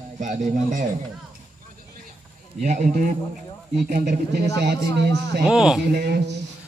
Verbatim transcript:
Pak Demanto. Ya, untuk ikan terkecil saat ini satu oh. kilo